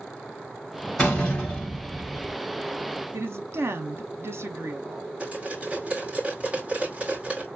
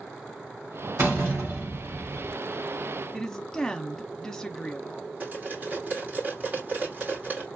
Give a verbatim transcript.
It is damned disagreeable.